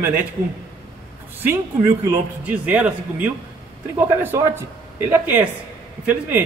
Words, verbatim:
caminhonete com cinco mil quilômetros, de zero a cinco mil, o trem qual cabeçote, ele aquece, infelizmente.